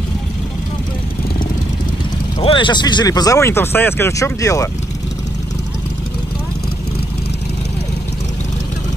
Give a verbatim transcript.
Вон, я сейчас видели, позову, они там стоят, скажу, в чем дело?